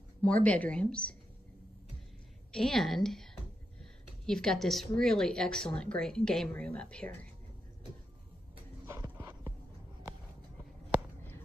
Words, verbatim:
more bedrooms, and you've got this really excellent great game room up here.